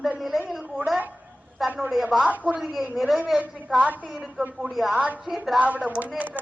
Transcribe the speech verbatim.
இந்த நிலையில் கூட தன்னுடைய வாக்குறுதியை நிறைவேற்றி காட்டி இருக்கக்கூடிய ஆட்சி திராவிட முன்னேற்ற